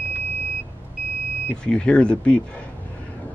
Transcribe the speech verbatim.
If you hear the beep